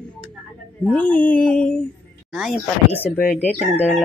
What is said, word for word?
Hey! Ah, yung Paraiso Verde, tinanggal